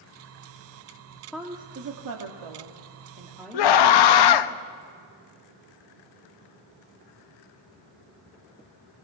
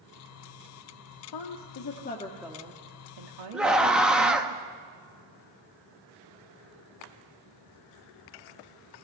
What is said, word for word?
Hans is a clever fellow, and I...